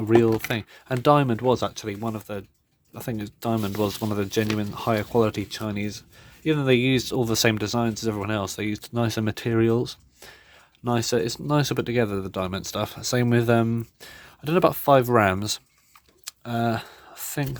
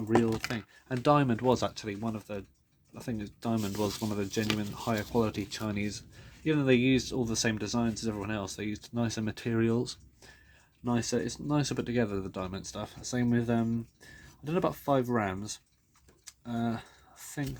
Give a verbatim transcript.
real thing. And diamond was actually one of the, I think diamond was one of the genuine higher quality Chinese, even though they used all the same designs as everyone else, they used nicer materials, nicer, it's nicer put together, the diamond stuff. Same with, um, I don't know about five rams, uh, I think